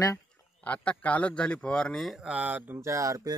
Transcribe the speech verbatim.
आता कालच झाली फवारणी तुमच्या आरपीएफ